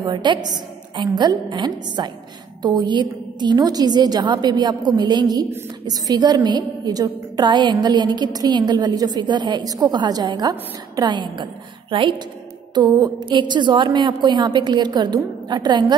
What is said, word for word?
Vertex, angle and side. तो ये तीनों चीजें जहां पे भी आपको मिलेंगी इस फिगर में, ये जो ट्रायंगल यानी कि थ्री एंगल वाली जो फिगर है इसको कहा जाएगा ट्रायंगल, राइट। तो एक चीज और मैं आपको यहाँ पे क्लियर कर दूं, अ ट्रायंगल